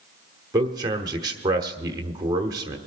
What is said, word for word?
Both terms express the engrossment